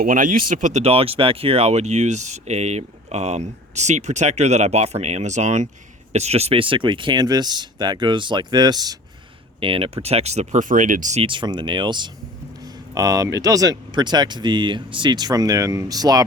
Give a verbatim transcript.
When I used to put the dogs back here, I would use a um, seat protector that I bought from Amazon. It's just basically canvas that goes like this, and it protects the perforated seats from the nails. Um, it doesn't protect the seats from them slobbering